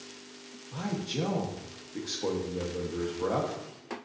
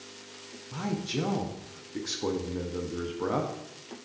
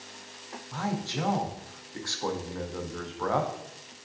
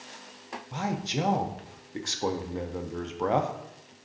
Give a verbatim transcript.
"By Jove!" exclaimed Ned under his breath.